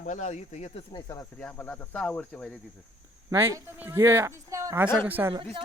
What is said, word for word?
मला इथं येतच नाही सरासरी आम्हाला आता सहा वर्ष व्हायला तिथं नाही हे असं कसं आलं